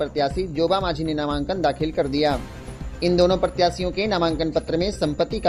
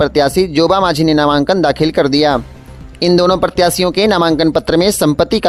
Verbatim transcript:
प्रत्याशी जोबा माझी ने नामांकन दाखिल कर दिया। इन दोनों प्रत्याशियों के नामांकन पत्र में संपत्ति का